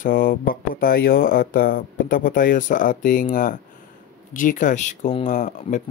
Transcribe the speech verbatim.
So back po tayo at uh, punta po tayo sa ating uh, GCash kung uh, may